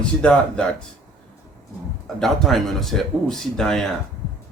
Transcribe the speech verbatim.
consider that at that time, you know, say, oh, sit down here.